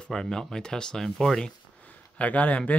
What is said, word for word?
before I melt my Tesla M forty. I got ambitious.